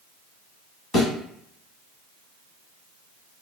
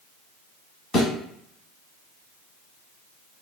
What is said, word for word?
(no speech)